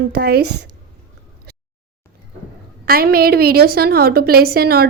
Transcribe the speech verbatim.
Thighs. I made videos on how to place an order